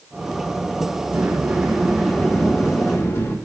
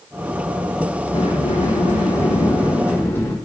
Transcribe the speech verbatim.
(no speech)